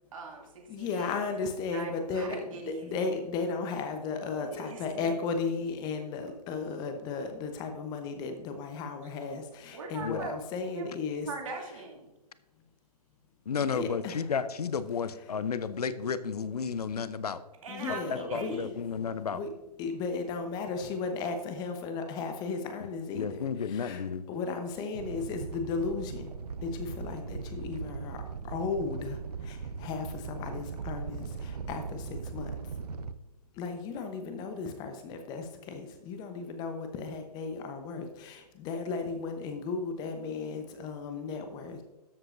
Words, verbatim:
um, sixty Yeah, I days. understand, but they're not, ninety days. they they don't have the uh, type of equity and the uh, the the type of money that Dwight Howard has. We're And talking what I'm about saying Kim is, Kardashian. No, no, yeah, but she got she divorced a uh, nigga Blake Griffin who we ain't know nothing about. And yeah, that's what we, we know nothing about. We, it, but it don't matter. She wasn't asking him for the, half of his earnings either. Yeah, she ain't getting nothing. What I'm saying is, it's the delusion that you feel like that you even are owed half of somebody's earnings after six months. Like, you don't even know this person if that's the case. You don't even know what the heck they are worth. That lady went and Googled that man's um, net worth.